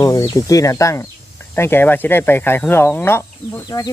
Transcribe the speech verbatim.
โอ้ยตะกี้น่ะตั้งตั้งใจว่าสิได้ไปขายของเนาะ